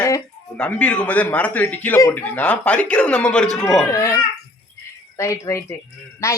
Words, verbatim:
நம்பி இருக்கும் போதே மரத்தை வெட்டி கீழே போட்டுட்டீங்கன்னா பறிக்கிறது நம்ம பறிச்சுக்குவோம். Right right. நான்